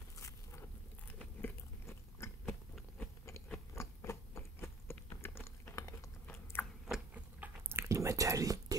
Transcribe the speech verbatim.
Immateriality